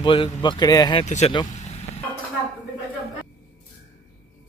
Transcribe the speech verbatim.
बोल बकरे हैं तो चलो।